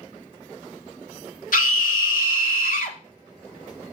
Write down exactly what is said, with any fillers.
(no speech)